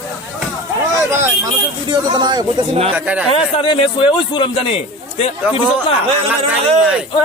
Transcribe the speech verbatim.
মানুষের ভিডিও তো না বলতেছি না। হ্যাঁ স্যার, আমি সুরে ওই সুরম জানি।